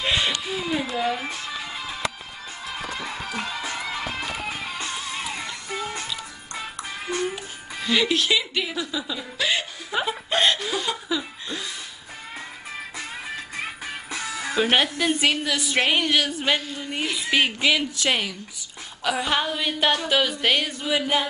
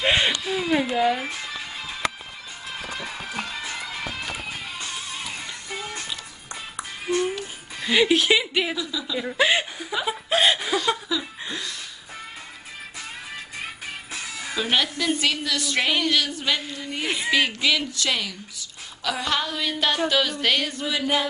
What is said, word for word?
Oh my gosh. You can't do it. For nothing seemed as strange as when the needs begin changed, or how we thought those days would never